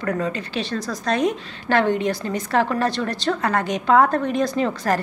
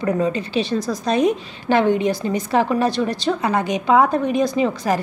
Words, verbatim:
ఇప్పుడు నోటిఫికేషన్స్ వస్తాయి. నా వీడియోస్ని మిస్ కాకుండా చూడొచ్చు. అలాగే పాత వీడియోస్ని ఒకసారి